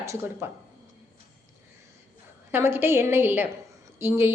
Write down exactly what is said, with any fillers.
காட்சி கொடுப்பான். நம்மக்கிட்ட எண்ணெய் இல்லை, இங்கே